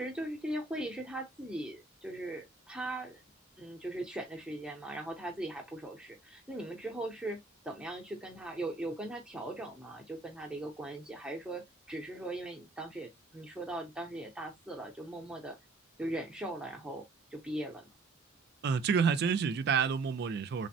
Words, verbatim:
其实就是这些会议是他自己，就是他，嗯，就是选的时间嘛，然后他自己还不守时。那你们之后是怎么样去跟他有有跟他调整吗？就跟他的一个关系，还是说只是说因为你当时也你说到你当时也大四了，就默默的就忍受了，然后就毕业了呢？呃，这个还真是，就大家都默默忍受